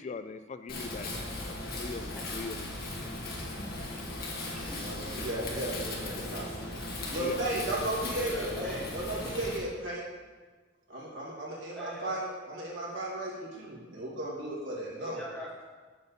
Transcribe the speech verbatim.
Jordan, fuck, give me that. Real, real. Yeah, yeah. Look, hey, y'all go P A, hey, y'all go P A yet, hey? I'm, I'm, I'm gonna hit my vibe, I'm gonna hit my vibe right with you, and we're gonna do it for that number.